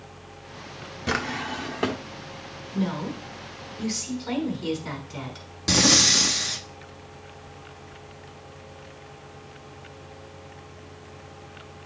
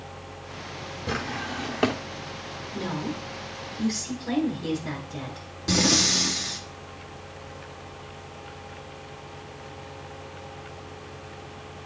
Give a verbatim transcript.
No, you see plainly he is not dead.